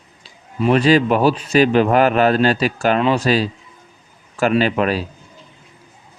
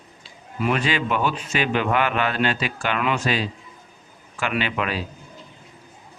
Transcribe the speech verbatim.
मुझे बहुत से व्यवहार राजनीतिक कारणों से करने पड़े।